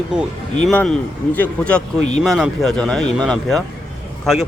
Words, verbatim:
그리고 이만 이제 고작 그 이만 암페어잖아요. 이만 암페어 가격